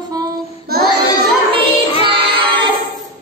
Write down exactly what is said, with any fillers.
home.